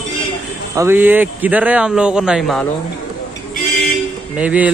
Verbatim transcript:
अब ये किधर है हम लोगों को नहीं मालूम। May be